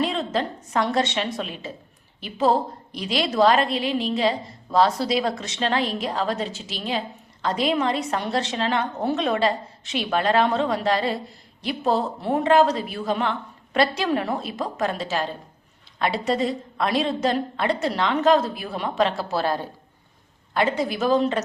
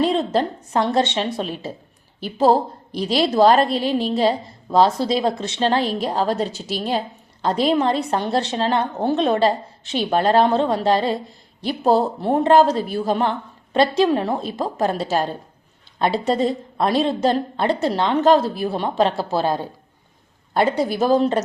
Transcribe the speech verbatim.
அனிருத்தன் சங்கர்ஷன் சொல்லிட்டு. இப்போ இதே துவாரகையிலே நீங்க வாசுதேவ கிருஷ்ணனா இங்க அவதரிச்சிட்டீங்க. அதே மாதிரி சங்கர்ஷனா உங்களோட ஸ்ரீ பலராமரும் வந்தாரு. இப்போ மூன்றாவது வியூகமா பிரத்யும்னனும் இப்போ பறந்துட்டாரு. அடுத்தது அனிருத்தன் அடுத்து நான்காவது வியூகமா பறக்க போறாரு. அடுத்த விபவம்ன்றது